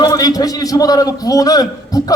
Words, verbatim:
여러분, 이 개신이 주보다라는 구호는 북한